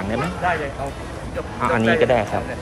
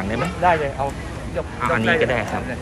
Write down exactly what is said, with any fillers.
ได้ไหมได้เลยเอายกอันนี้ก็ได้ครับ